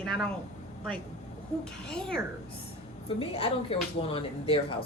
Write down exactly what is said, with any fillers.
And I don't, like, who cares? For me, I don't care what's going on in their house.